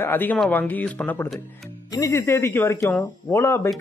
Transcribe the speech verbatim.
அதிகமாக வாங்கி யூஸ் பண்ணப்படுது. இன்னைக்கு தேதிக்கு வரைக்கும் ஓலா பைக்